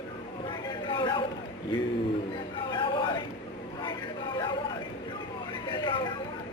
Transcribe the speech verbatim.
You.